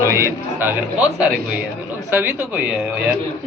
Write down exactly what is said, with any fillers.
रोहित सागर बहुत सारे कोई है, तो लोग सभी तो कोई है यार।